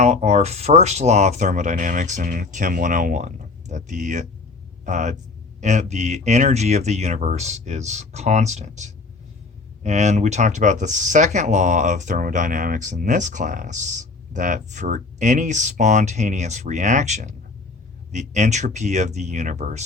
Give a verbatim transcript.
Our first law of thermodynamics in Chem one oh one, that the uh, the energy of the universe is constant. And we talked about the second law of thermodynamics in this class, that for any spontaneous reaction, the entropy of the universe